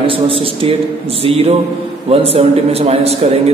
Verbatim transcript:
minus one sixty eight, zero one seventy में से minus करेंगे